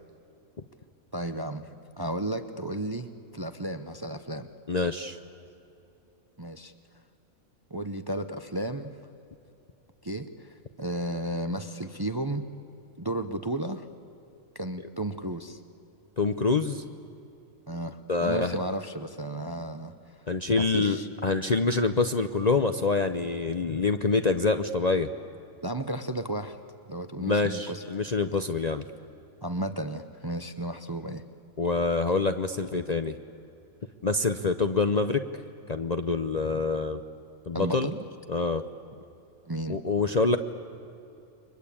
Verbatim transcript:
طيب يا عم هقول لك تقول لي في الافلام، هسأل افلام. ماشي ماشي قول لي ثلاث افلام اوكي آه مثل فيهم دور البطولة كان توم كروز. توم كروز اه انا نفسي ما اعرفش بس انا هنشيل حاسس. هنشيل ميشن امبوسيبل كلهم، اصل هو يعني ليهم كمية اجزاء مش طبيعية. لا ممكن احسب لك واحد لو تقول ميشن ماشي امبوسيبل ميشن امبوسيبل يعني. عامة يعني ماشي ده محسوب ايه. وهقول لك مثل في ايه تاني. مثل في توب جان مافريك، كان برضو ال- البطل. البطل اه مين؟ و- ومش هقول لك